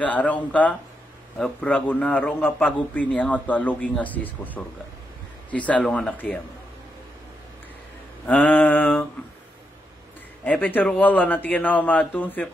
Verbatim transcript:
Araw ka praguna ronga pagupini ang ato loging asis ko surga. Si salong anakiam. Uh, eh pero wala natin na matunfik